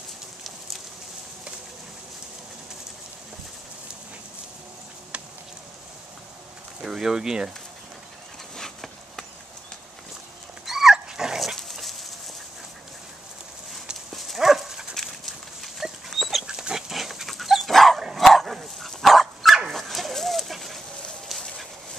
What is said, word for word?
Here we go again.